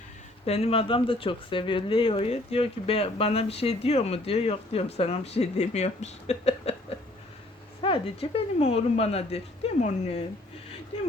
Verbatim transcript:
Benim adam da çok seviyor Leo'yu. Diyor ki bana bir şey diyor mu diyor. Yok diyorum, sana bir şey demiyormuş. Sadece benim oğlum bana der. Değil mi annem? Değil mi?